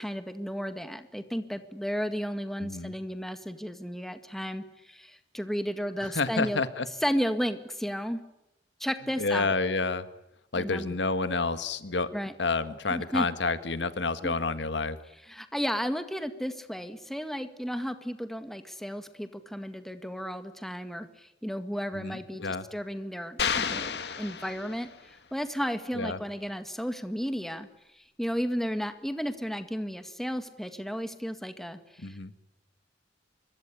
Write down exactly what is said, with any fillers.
kind of ignore that. They think that they're the only ones Mhm. sending you messages and you got time to read it, or they'll send you send you links, you know? "Check this out." Yeah, yeah. Like, And there's then no one else go right. um, trying to contact you, nothing else going on in your life. Uh, yeah, I look at it this way. Say, like, you know how people don't like salespeople come into their door all the time, or, you know, whoever it might Mhm. be Yeah, disturbing their their environment? Well, that's how I feel like yeah. when I get on social media. You know, even they're not even if they're not giving me a sales pitch, it always feels like a Mhm.